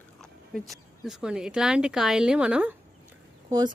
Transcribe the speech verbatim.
చూసుకోండి, ఇట్లాంటి కాయల్ని మనం కోసు